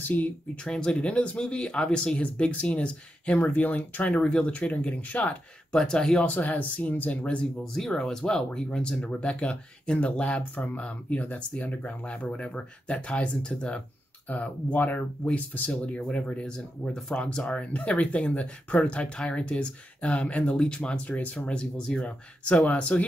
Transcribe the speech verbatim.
see translated into this movie. Obviously, his big scene is him revealing, trying to reveal the traitor and getting shot. But uh, he also has scenes in Resident Evil Zero as well, where he runs into Rebecca in the lab from, um, you know, that's the underground lab or whatever that ties into the uh, water waste facility or whatever it is, and where the frogs are and everything, and the prototype tyrant is, um, and the leech monster is from Resident Evil Zero. So, uh, so he.